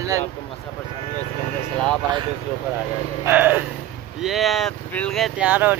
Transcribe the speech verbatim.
आपको मसला परेशानी है, इसके अंदर सलाब आए तो इसके ऊपर आ जाएगा। ये मिल गए तैयार और